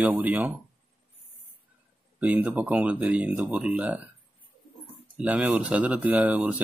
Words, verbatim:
புரியும். இப்போ இந்த பக்கம் உங்களுக்கு தெரியும், இந்த பொருளில் எல்லாமே ஒரு சதுரத்துக்காக ஒரு